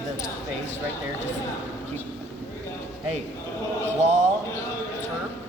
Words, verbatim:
The face right there, just keep, hey, claw, turp.